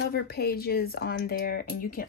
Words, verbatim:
cover pages on there, and you can